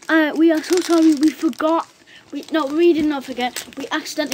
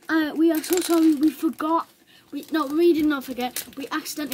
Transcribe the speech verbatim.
Uh, we are so sorry, we forgot. We, no, we did not forget. We accidentally